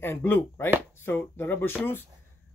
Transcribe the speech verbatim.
and blue, right? So the rubber shoes,